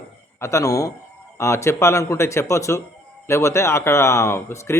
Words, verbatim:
అతను చెప్పాలనుకుంటే చెప్పొచ్చు, లేకపోతే అక్కడ స్క్రీన్